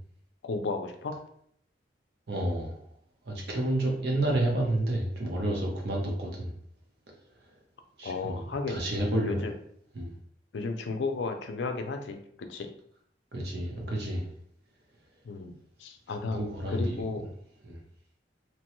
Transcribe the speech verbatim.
공부하고 싶어? 어, 아직 해본 적, 옛날에 해봤는데 좀 어려워서 그만뒀거든. 어, 지금 하긴 다시 해보려고. 요즘 음, 요즘 중국어가 중요하긴 하지. 그치? 그지, 그지. 음. 아, 나 한국어라니. 그리고 음,